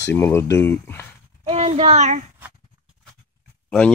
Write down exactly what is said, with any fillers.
See my little dude. And our